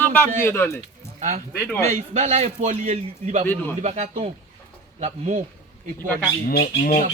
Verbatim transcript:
On va bien donner. Ah, mais il va là et Paul il va il va carton. La mon et Paul mon